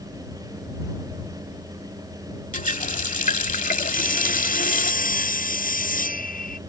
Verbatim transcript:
(no speech)